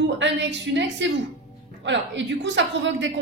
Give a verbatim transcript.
un ex, une ex, c'est vous. Voilà. Et du coup, ça provoque des